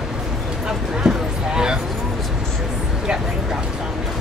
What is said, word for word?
Yeah. We got raindrops on it.